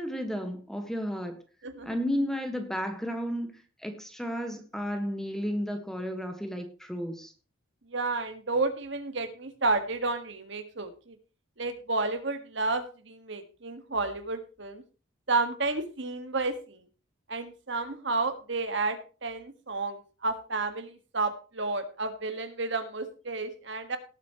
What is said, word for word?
rhythm of your heart. And meanwhile, the background extras are nailing the choreography like pros. Yeah, and don't even get me started on remakes, okay? Like Bollywood loves remaking Hollywood films, sometimes scene by scene, and somehow they add ten songs, a family subplot, a villain with a mustache, and a